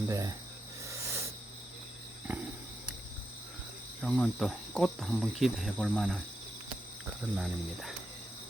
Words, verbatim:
네. 이런 건 또 꽃도 한번 기대해 볼 만한 그런 난입니다.